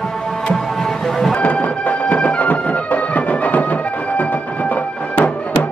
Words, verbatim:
(no speech)